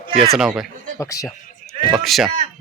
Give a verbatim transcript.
याचं नाव काय? पक्षा. पक्षा.